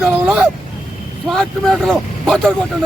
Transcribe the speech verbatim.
Smart మీటర్లు బద్దలు కొట్టండి.